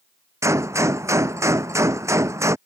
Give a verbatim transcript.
(no speech)